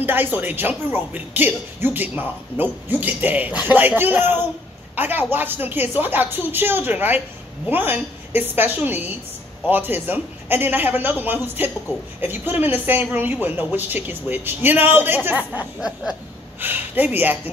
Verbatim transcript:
dice or they jumping rope and get her. You get mom. Nope, you get dad. Like, you know, I got to watch them kids. So I got two children, right? One is special needs, autism, and then I have another one who's typical. If you put them in the same room, you wouldn't know which chick is which. You know, they just, they be acting